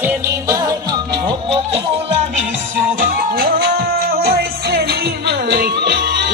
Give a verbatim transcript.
Senimai, opo pula disu.